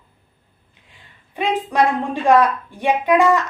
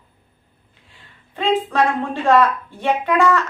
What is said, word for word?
friends, మనం ముందుగా ఎక్కడ